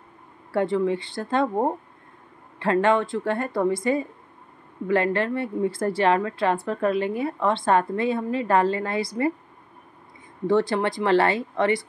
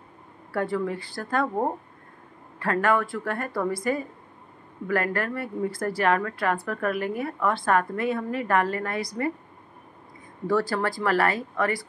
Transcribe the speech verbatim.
का जो मिक्सचर था वो ठंडा हो चुका है, तो हम इसे ब्लेंडर में मिक्सर जार में ट्रांसफ़र कर लेंगे। और साथ में हमने डाल लेना है इसमें दो चम्मच मलाई और इस